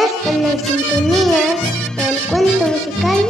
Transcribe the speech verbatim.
en la sintonía del cuento musical